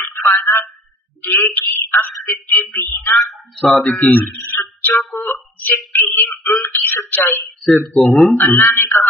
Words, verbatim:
दे की असिद्धिहीना सादिकीन, सच्चों को सिद्धिहीन उनकी सच्चाई। सिद्ध को हम अल्लाह ने कहा